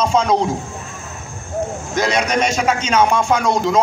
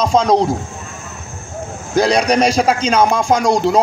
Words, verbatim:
Mafanoudo. Beleza, também já tá aqui na Mafanoudo.